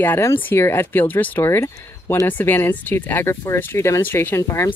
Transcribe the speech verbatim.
Adams here at Fields Restored, one of Savannah Institute's agroforestry demonstration farms.